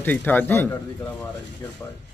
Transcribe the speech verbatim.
ਠੀਕ ਠਾਕ ਜੀ।